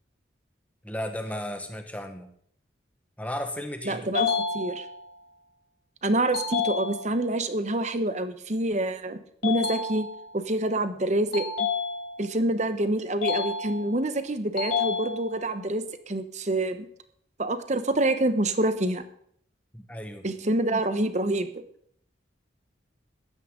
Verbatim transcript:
لا ده ما سمعتش عنه. انا اعرف فيلم لا ده تيتو. بقى خطير. انا اعرف تيتو اه، بس عامل العشق والهوى حلو قوي، في آه، منى زكي وفي غادة عبد الرازق. الفيلم ده جميل قوي قوي. كان منى زكي في بداياتها، وبرضه غادة عبد الرازق كانت في في اكتر فترة هي كانت مشهورة فيها. ايوه. الفيلم ده رهيب رهيب.